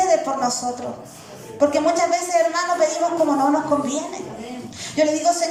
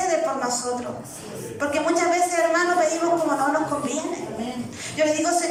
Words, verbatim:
por nosotros. Porque muchas veces, hermanos, pedimos como no nos conviene. Yo le digo, Señor,